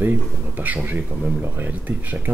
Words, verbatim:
On ne va pas changer quand même leur réalité, chacun.